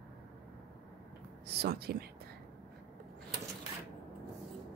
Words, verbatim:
centimètres.